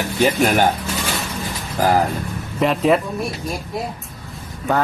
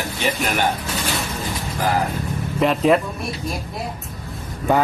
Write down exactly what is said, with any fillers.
เจ็ดนั่นแหละปลาแปดเจ็ด